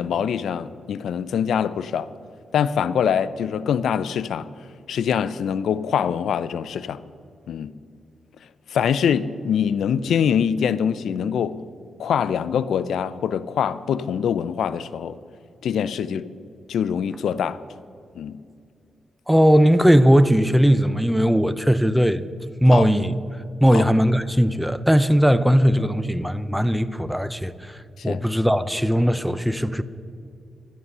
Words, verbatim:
毛利上你可能增加了不少，但反过来就是说更大的市场实际上是能够跨文化的这种市场。嗯，凡是你能经营一件东西能够跨两个国家或者跨不同的文化的时候，这件事就就容易做大。嗯，哦，您可以给我举一些例子吗？因为我确实对贸易贸易还蛮感兴趣的，但现在关税这个东西蛮蛮离谱的，而且我是不知道其中的手续是不是